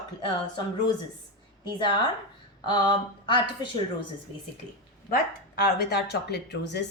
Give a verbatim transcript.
uh, some roses. These are uh, artificial roses basically, but uh, with our chocolate roses